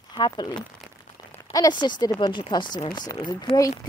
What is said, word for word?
happily and assisted a bunch of customers. It was a great